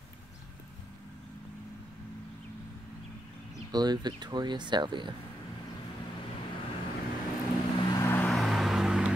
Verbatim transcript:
Blue Victoria Salvia.